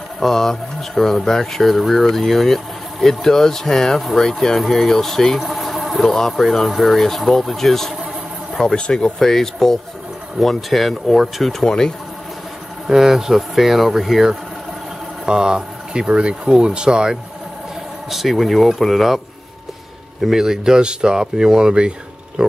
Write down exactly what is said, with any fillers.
Uh, let's go around the back, show you the rear of the unit. It does have, right down here you'll see, it'll operate on various voltages, probably single phase, both one ten or two twenty. There's a fan over here, uh, keep everything cool inside. You see when you open it up, immediately it does stop, and you want to be